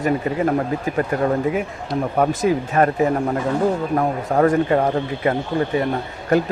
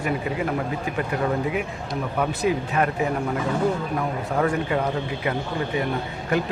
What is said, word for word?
ಸಾರ್ವಜನಿಕರಿಗೆ ನಮ್ಮ ಭಿತ್ತಿಪತ್ರಗಳೊಂದಿಗೆ ನಮ್ಮ ಫಾರ್ಮಸಿ ವಿದ್ಯಾರ್ಥಿಯನ್ನು ಮನಗಂಡು ನಾವು ಸಾರ್ವಜನಿಕರ ಆರೋಗ್ಯಕ್ಕೆ ಅನುಕೂಲತೆಯನ್ನು ಕಲ್ಪಿ